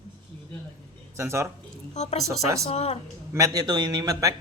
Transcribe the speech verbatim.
Sensor? Oh, press sensor. sensor. Mat itu ini mat pack?